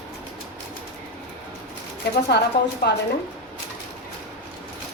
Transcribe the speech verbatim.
ਤੇ ਆਪਾਂ ਸਾਰਾ ਪਾਊਚ ਪਾ ਦੇਣਾ।